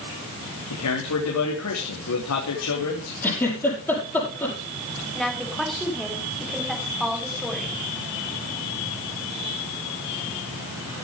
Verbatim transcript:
The parents were devoted Christians who had taught their children. And as they questioned him, he confessed all the story.